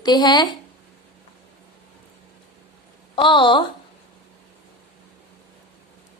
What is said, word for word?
ते हैं अ